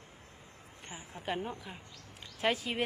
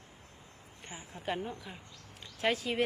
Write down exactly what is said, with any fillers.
ค่ะขอบคุณเนาะค่ะใช้ชีวิต